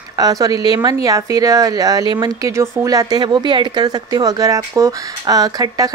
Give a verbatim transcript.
sorry lemon या फिर lemon के जो फूल आते हैं वो भी ऐड कर सकते हो अगर आपको खट्टा